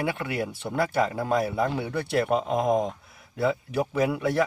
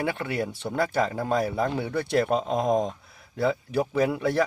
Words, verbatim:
นักเรียนสวมหน้ากากอนามัยล้างมือด้วยเจลแอลกอฮอล์และยกเว้นระยะ